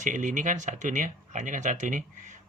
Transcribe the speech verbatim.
Cik Li ni kan satu ni ya. Haknya kan satu ni.